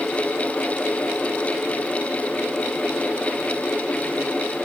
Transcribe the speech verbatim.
(no speech)